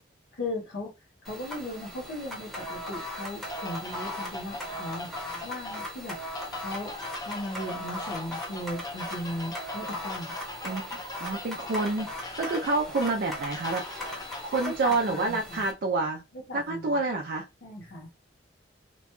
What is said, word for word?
คือเขา เขาก็ไม่รู้นะ เขาก็เรียนไปปกติ เขาเขียนตรงนี้จริง ๆ ว่า เขาว่าที่แบบเขา เอามาเรียน เอามาสอนคือจริง ๆ ไม่ถูกต้อง เป็น อ๋อ เป็นคน ก็คือเขาคุมมาแบบไหนคะ? แบบคนไม่จร หรือว่าลักพาตัว ไม่จลักพาตัวเลยเหรอคะ? ใช่ค่ะ